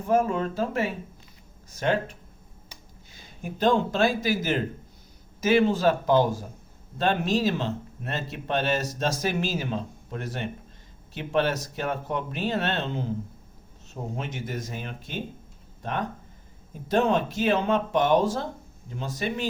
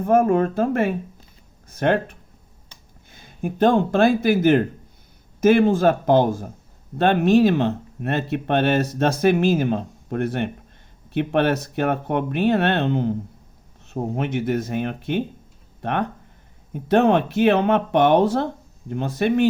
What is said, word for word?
valor também, certo? Então, para entender, temos a pausa da mínima, né, que parece, da semínima, por exemplo, que parece aquela cobrinha, né? Eu não sou ruim de desenho aqui, tá? Então, aqui é uma pausa de uma semínima.